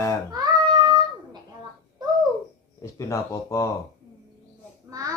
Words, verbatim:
Is pindah apa-apa.